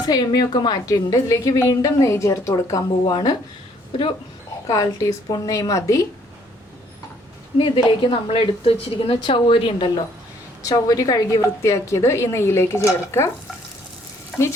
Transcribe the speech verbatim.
സേമിയൊക്കെ മാറ്റിയിട്ടുണ്ട്. ഇതിലേക്ക് വീണ്ടും നെയ്യ് ചേർത്ത് കൊടുക്കാൻ പോവാണ്. ഒരു കാൽ ടീസ്പൂൺ നെയ്യ് മതി. ഇനി ഇതിലേക്ക് നമ്മൾ എടുത്തു വെച്ചിരിക്കുന്ന ചവ്വരി ഉണ്ടല്ലോ, ചവ്വരി കഴുകി വൃത്തിയാക്കിയത് ഈ നെയ്യിലേക്ക് ചേർക്കുക. ഇനി